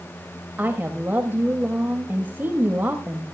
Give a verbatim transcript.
I have loved you long and seen you often.